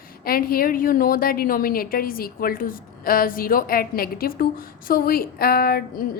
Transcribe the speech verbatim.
and here you know the denominator is equal to uh, zero at negative two, so we uh,